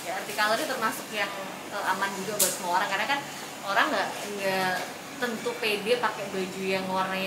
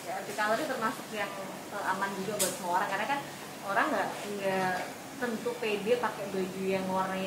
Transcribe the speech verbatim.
ya anti kalori termasuk yang uh, aman juga buat semua orang, karena kan orang nggak nggak tentu pede pakai baju yang warnanya